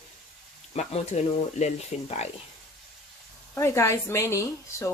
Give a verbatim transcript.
m'a montré nous l'elle fin pareil. Alright guys, many so